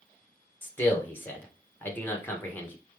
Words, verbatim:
Still, he said, I do not comprehend